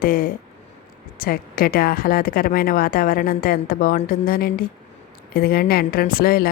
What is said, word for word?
చూస్తే చక్కటి ఆహ్లాదకరమైన వాతావరణంతో ఎంత బాగుంటుందోనండి. ఇదిగండి ఎంట్రన్స్లో ఇలా